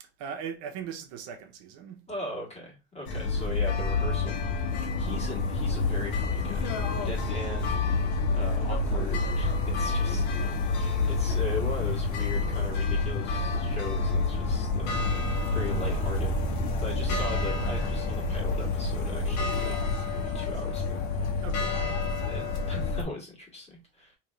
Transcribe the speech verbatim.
Uh, it, I think this is the second season. Oh, okay. Okay, so yeah, the rehearsal. He's a, he's a very funny guy. No. At the end, uh, awkward. It's just, it's uh, one of those weird, kind of ridiculous shows. It's just uh, very lighthearted. I just saw the, I just saw the pilot episode actually like maybe two hours ago. Okay. And that was interesting.